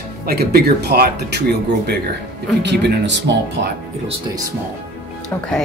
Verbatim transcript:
like a bigger pot, the tree will grow bigger. If mm-hmm. you keep it in a small pot, it'll stay small. Okay.